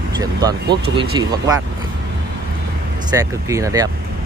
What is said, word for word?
chuyển toàn quốc cho quý anh chị và các bạn. Xe cực kỳ là đẹp.